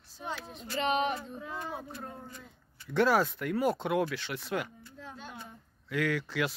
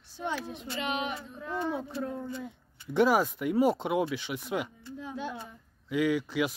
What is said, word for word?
Svađe smo u gradu, u mokrome. Grad ste i mokro obišli sve? Da, da. I